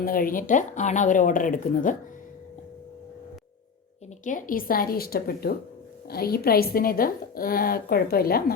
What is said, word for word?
വന്നു കഴിഞ്ഞിട്ട് ആണ് അവർ ഓർഡർ എടുക്കുന്നത്. എനിക്ക് ഈ സാരി ഇഷ്ടപ്പെട്ടു. ഈ പ്രൈസിന് ഇത് കുഴപ്പമില്ല.